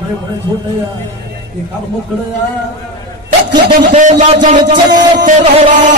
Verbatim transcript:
बड़े बड़े छोटे आ ये कब मुकड़े आ एक बंदे ला जण चले ते रौला